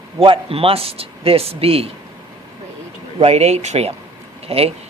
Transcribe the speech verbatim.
What must this be? Right atrium. Right atrium. Okay.